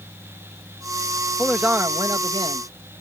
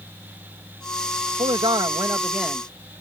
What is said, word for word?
Fuller's arm went up again.